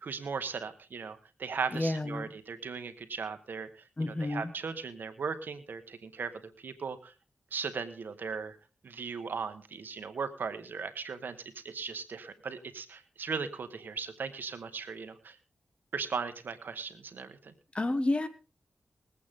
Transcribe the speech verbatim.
who's more set up, you know, they have the Yeah. seniority, they're doing a good job, they're, you know, they have Mhm. children, they're working, they're taking care of other people. So then, you know, their view on these, you know, work parties or extra events, it's it's just different. But it, it's it's really cool to hear. So thank you so much for, you know, responding to my questions and everything. Oh, yeah.